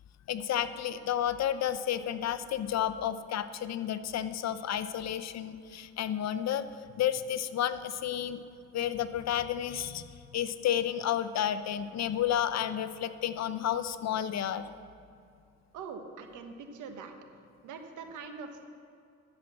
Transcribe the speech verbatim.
Exactly. The author does a fantastic job of capturing that sense of isolation and wonder. There's this one scene where the protagonist is staring out at a nebula and reflecting on how small they are. Oh, I can picture that. That's the kind of